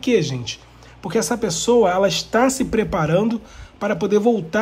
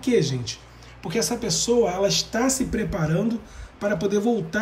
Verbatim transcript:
Por quê, gente? Porque essa pessoa ela está se preparando para poder voltar